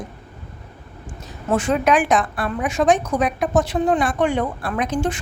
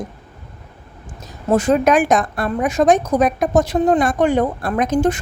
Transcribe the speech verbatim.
মসুর ডালটা আমরা সবাই খুব একটা পছন্দ না করলেও আমরা কিন্তু